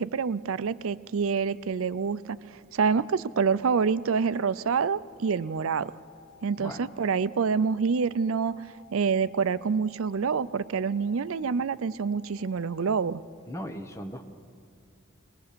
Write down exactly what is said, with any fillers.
que preguntarle qué quiere, qué le gusta. Sabemos que su color favorito es el rosado y el morado. Entonces Bueno, por ahí podemos irnos, eh, decorar con muchos globos, porque a los niños les llama la atención muchísimo los globos. no, y son dos.